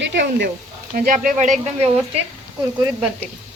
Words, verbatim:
ठेवून देऊ म्हणजे आपले वडे एकदम व्यवस्थित कुरकुरीत बनतील.